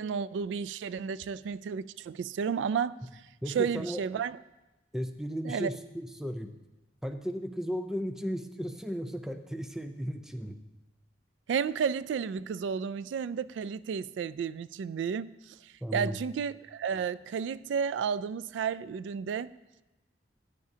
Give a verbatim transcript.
olduğu bir iş yerinde çalışmayı tabii ki çok istiyorum ama Peki, şöyle bir şey var. Esprili bir evet. şey sorayım. Kaliteli bir kız olduğun için mi istiyorsun yoksa kaliteyi sevdiğin için mi? Hem kaliteli bir kız olduğum için hem de kaliteyi sevdiğim için diyeyim. Yani Tamam. çünkü e, kalite aldığımız her üründe